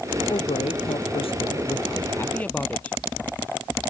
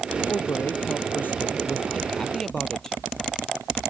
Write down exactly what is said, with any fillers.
Oberoi thought Krishna was quite happy about it.